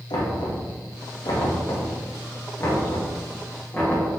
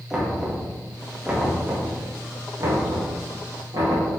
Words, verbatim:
(no speech)